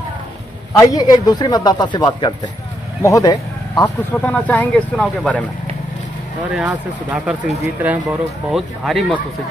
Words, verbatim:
आइए एक दूसरे मतदाता से बात करते हैं। महोदय, आप कुछ बताना चाहेंगे इस चुनाव के बारे में? सर, यहाँ से सुधाकर सिंह जीत रहे हैं, बहुत भारी मतों से